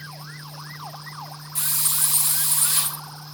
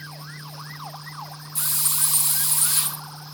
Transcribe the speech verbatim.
(no speech)